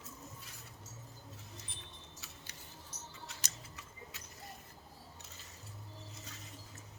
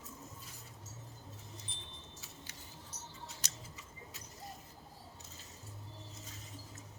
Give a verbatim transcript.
(no speech)